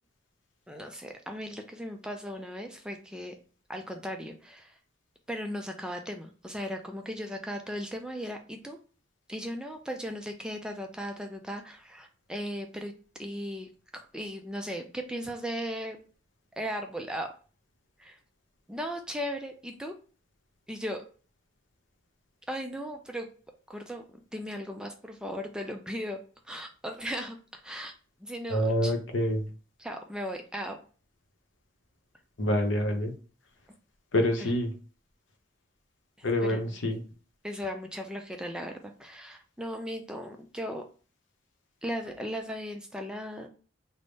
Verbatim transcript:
No sé, a mí lo que se me pasó una vez fue que, al contrario, pero no sacaba tema. O sea, era como que yo sacaba todo el tema y era, ¿y tú? Y yo no, pues yo no sé qué, ta, ta, ta, ta, ta, ta. Eh, pero, y, y no sé, ¿qué piensas de el árbol? Ah, no, chévere. ¿Y tú? Y yo, ay, no, pero, gordo, dime algo más, por favor, te lo pido. O sea, si no, ch- Ok, chao, me voy. Ah, vale, vale. Pero sí, pero pero bueno, sí. eso da mucha flojera, la verdad. No, amito, yo las, las había instalado